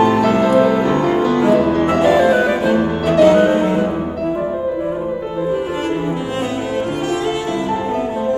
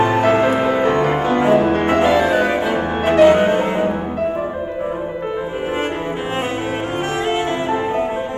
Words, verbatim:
(no speech)